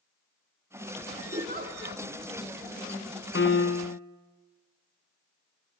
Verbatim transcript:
(no speech)